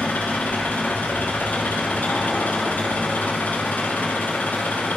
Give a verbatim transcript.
(no speech)